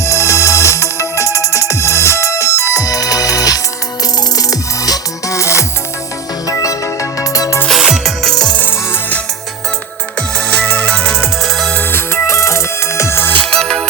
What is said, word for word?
(no speech)